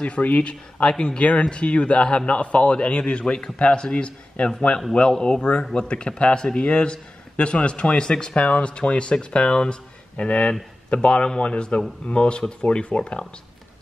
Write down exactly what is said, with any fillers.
for each. I can guarantee you that I have not followed any of these weight capacities and went well over what the capacity is. This one is twenty-six pounds, twenty-six pounds, and then the bottom one is the most with forty-four pounds.